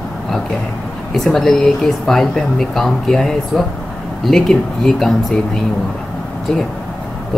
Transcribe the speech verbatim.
आ गया है। इससे मतलब ये है कि इस फाइल पे हमने काम किया है इस वक्त, लेकिन ये काम सेव नहीं हुआ है। ठीक है।